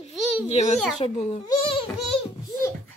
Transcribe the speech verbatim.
Єва, це що було?